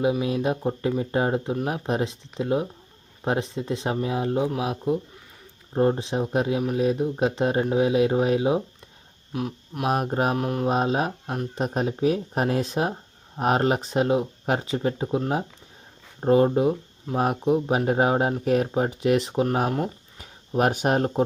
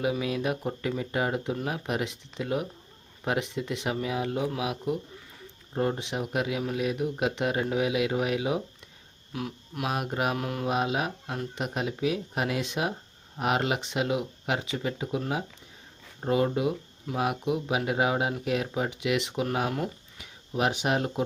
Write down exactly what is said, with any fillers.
మీద కొట్టుమిట్టాడుతున్న పరిస్థితిలో పరిస్థితి సమయాల్లో మాకు రోడ్డు సౌకర్యం లేదు. గత రెండు వేల ఇరవైలో మా గ్రామం వాళ్ళ అంతా కలిపి కనీస ఆరు లక్షలు ఖర్చు పెట్టుకున్న రోడ్డు మాకు బండి రావడానికి ఏర్పాటు చేసుకున్నాము. వర్షాలు